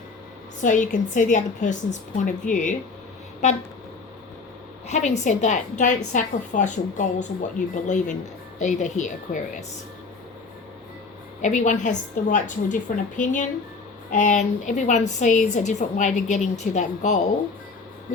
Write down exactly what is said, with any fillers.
so you can see the other person's point of view. But having said that, don't sacrifice your goals or what you believe in either here, Aquarius. Everyone has the right to a different opinion, and everyone sees a different way to getting to that goal.